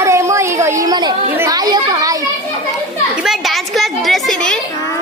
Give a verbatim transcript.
ఇగో ఈమెనే hi hi ఈమె dance class dress ఇది